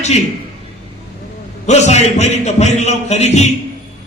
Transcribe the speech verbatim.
விவசாயிகள் பயிரிட்ட பயிரெல்லாம் கருகி